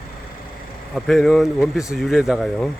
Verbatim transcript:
앞에는 원피스 유리에다가요